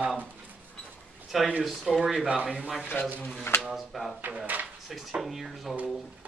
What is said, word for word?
Um, tell you a story about me and my cousin when I was about uh, sixteen years old.